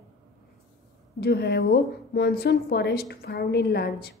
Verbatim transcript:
जो है वो monsoon forest found in large